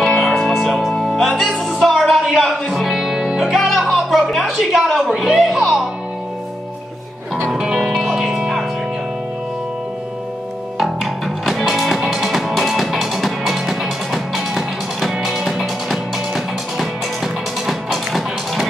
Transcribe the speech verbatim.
embarrass myself. Uh, this is a story about a young listener who got her heart broken. How she got over it. Yeehaw! Okay, it's ours. Here we go.